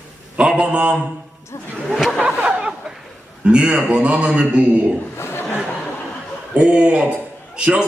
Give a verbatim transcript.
А банан? Ні, банана не було. От, щас